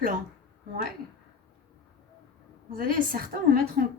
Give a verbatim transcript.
Ouais. Vous allez, certains vont mettre en